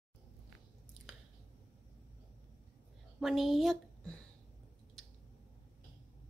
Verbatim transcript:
Maniak.